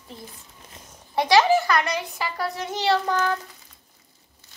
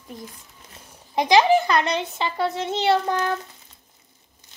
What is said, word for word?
these. Are there any hollow suckers in here, Mom?